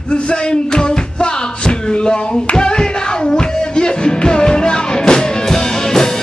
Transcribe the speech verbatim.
The same goes far too long. Going out with you, going out with you.